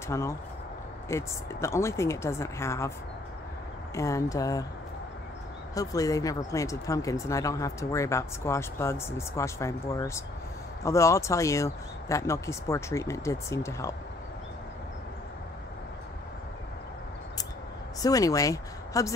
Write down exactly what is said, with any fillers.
tunnel. It's the only thing it doesn't have, and uh, hopefully they've never planted pumpkins and I don't have to worry about squash bugs and squash vine borers. Although I'll tell you, that milky spore treatment did seem to help. So anyway,